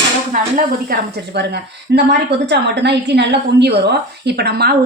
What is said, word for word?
அளவுக்கு நல்லா கொதிக்க ஆரம்பிச்சிருச்சு பாருங்க. இந்த மாதிரி கொதிச்சா மட்டும்தான் இட்லி நல்லா பொங்கி வரும். இப்போ நான் மாவு